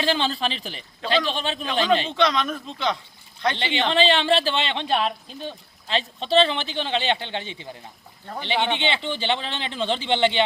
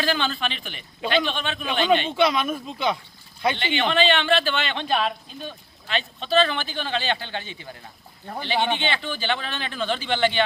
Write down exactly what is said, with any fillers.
মানুষ পানির তলে মানুষ বুকা আমরা দেওয়া এখন যার কিন্তু আজ কতটা সময় থেকে কোনো গাড়ি একটা গাড়ি যেতে পারে না এদিকে একটু জেলা প্রশাসন একটু নজর দিবার লাগিয়া